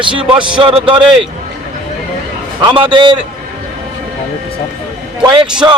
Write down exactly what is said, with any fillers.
আশি বছর ধরে আমাদের কয়েকশো